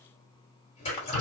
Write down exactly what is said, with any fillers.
(no speech)